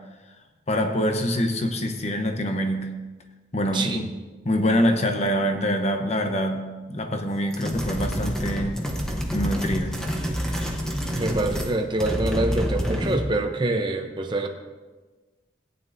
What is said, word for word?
para poder subsi- subsistir en Latinoamérica. Bueno, Sí, muy buena la charla, de ver- de verdad, la verdad, la pasé muy bien, creo que fue bastante nutrida. me parece excelente. Igual yo la disfruté mucho. Espero que pues, te haya